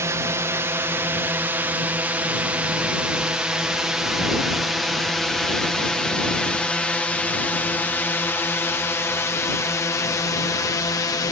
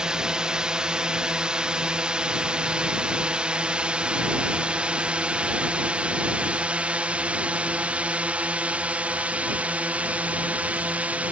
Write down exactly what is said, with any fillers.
(no speech)